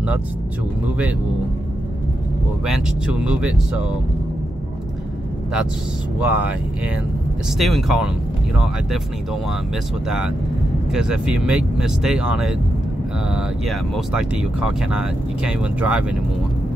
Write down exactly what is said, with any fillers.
nuts to move it, or, or wrench to move it, so that's why. And the steering column, you know, I definitely don't want to mess with that, because if you make mistake on it, uh, yeah, most likely your car cannot, you can't even drive anymore.